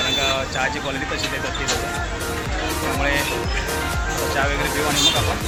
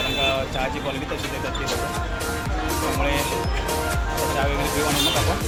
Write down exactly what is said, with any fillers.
कारण का चहाची क्वालिटी तशी देतात ती लोकं. त्यामुळे चहा वगैरे पिऊ आणि मग आपण